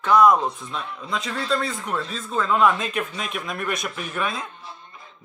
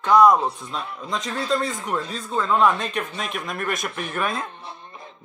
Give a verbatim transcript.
Kaloci, zna... znači vidite me izgube, izgube, ona nekev, nekev ne mi беше при играње.